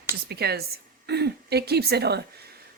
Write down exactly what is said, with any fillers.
just because it keeps it a